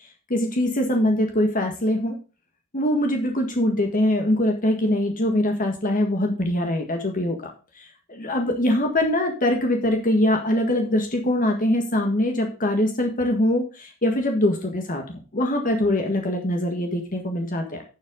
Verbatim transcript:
किसी चीज़ से संबंधित कोई फ़ैसले हों, वो मुझे बिल्कुल छूट देते हैं। उनको लगता है कि नहीं, जो मेरा फ़ैसला है बहुत बढ़िया रहेगा, जो भी होगा। अब यहाँ पर ना तर्क-वितर्क या अलग-अलग दृष्टिकोण आते हैं सामने, जब कार्यस्थल पर हों या फिर जब दोस्तों के साथ हों, वहाँ पर थोड़े अलग-अलग नज़रिए देखने को मिल जाते हैं।